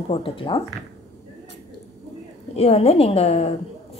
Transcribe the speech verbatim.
போட்டுக்கலாம். இது வந்து நீங்கள்